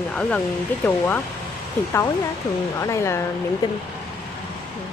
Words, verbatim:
Ở gần cái chùa á, thì tối á, thường ở đây là niệm kinh.